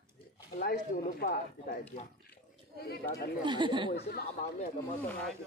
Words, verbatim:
Malaysia dulu Pak, kita aja. Kita kan yang mau isi nama namanya, kamu tuh